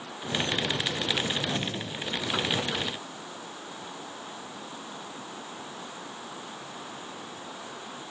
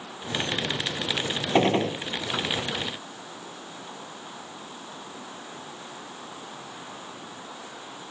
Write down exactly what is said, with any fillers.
(no speech)